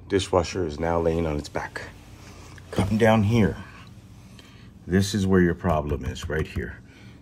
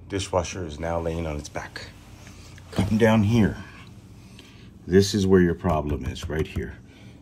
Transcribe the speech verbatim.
Dishwasher is now laying on its back. Come down here. This is where your problem is, right here.